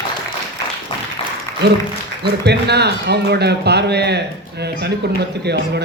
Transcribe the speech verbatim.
ஒரு ஒரு பெண்ணா அவங்களோட பார்வையை தனி குடும்பத்துக்கு அவங்களோட